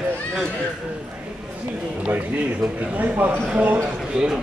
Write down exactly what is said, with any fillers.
Maar hier is ook